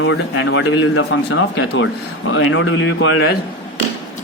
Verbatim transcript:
anode, and what will be the function of cathode? Uh, anode will be called as